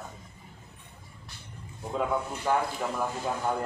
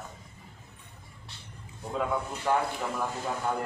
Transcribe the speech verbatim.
Beberapa perusahaan sudah melakukan hal yang